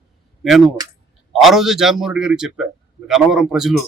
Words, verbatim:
నేను ఆ రోజే జగన్మోహన్ రెడ్డి గారికి చెప్పా, గన్నవరం ప్రజలు